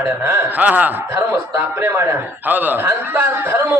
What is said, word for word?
ಮಾಡ್ಯಾನ ಧರ್ಮ ಸ್ಥಾಪನೆ ಮಾಡ್ಯಾನ. ಹೌದು. ಅಂತ ಧರ್ಮ